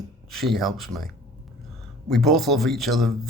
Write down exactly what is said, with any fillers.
She helps me. We both love each other